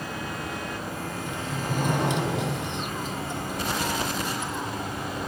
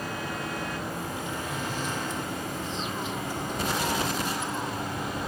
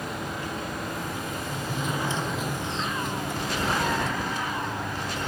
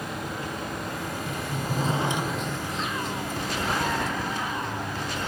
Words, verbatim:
(no speech)